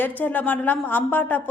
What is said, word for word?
జడ్చర్ల మండలం అంబాట